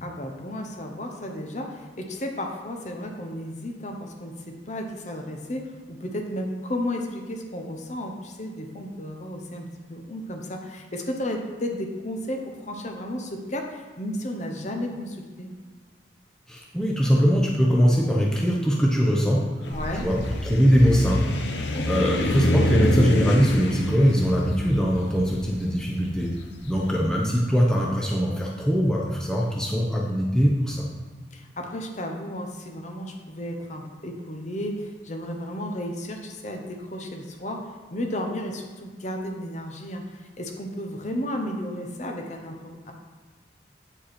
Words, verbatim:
Ah ben, bon à savoir ça déjà. Et tu sais, parfois, c'est vrai qu'on hésite hein, parce qu'on ne sait pas à qui s'adresser ou peut-être même comment expliquer ce qu'on ressent. Tu sais, des fois, on peut avoir aussi un petit peu honte comme ça. Est-ce que tu aurais peut-être des conseils pour franchir vraiment ce cap, même si on n'a jamais consulté? Oui, tout simplement, tu peux commencer par écrire tout ce que tu ressens. Tu Ouais, vois, trouver des mots simples. ok. Euh, il faut savoir que les médecins généralistes ou les psychologues, ils ont l'habitude hein, d'entendre ce type de difficultés. Donc, euh, même si toi, tu as l'impression d'en faire trop, bah, il faut savoir qu'ils sont habilités pour ça. Après, je t'avoue, hein, si vraiment je pouvais être un peu épaulée, j'aimerais vraiment réussir, tu sais, à décrocher le soir, mieux dormir et surtout garder de l'énergie, hein. Est-ce qu'on peut vraiment améliorer ça avec un impro-